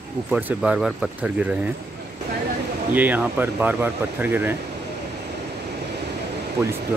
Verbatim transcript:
ऊपर से बार बार पत्थर गिर रहे हैं। ये यहाँ पर बार बार पत्थर गिर रहे हैं पुलिस